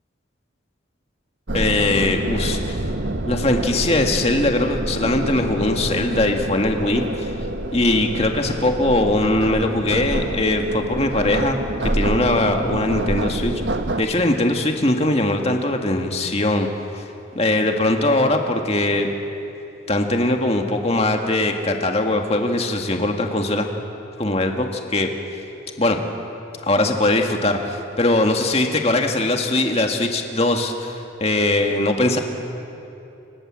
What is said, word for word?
Eh, us- la franquicia de Zelda, creo que solamente me jugué un Zelda y fue en el Wii. Y creo que hace poco un- me lo jugué, eh, fue por mi pareja que tiene una, una Nintendo Switch. De hecho, la Nintendo Switch nunca me llamó tanto la atención. Eh, de pronto ahora porque están teniendo como un poco más de catálogo de juegos y asociación con otras consolas como Xbox, que bueno, ahora se puede disfrutar. Pero no sé si viste que ahora que salió la Switch, la Switch dos, eh, no pensaba.